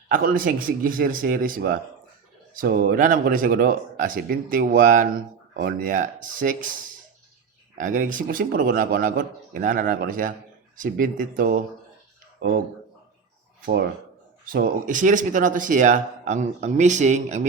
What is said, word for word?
Ako ni siya gi-series ba. So nanam ko ni siya do as twenty-one on ya six. Ang gani simpul-simpul ko na ako nagot. Inana na ko ni siya seventy-two og four. So og i-series bitaw nato siya ang ang missing ang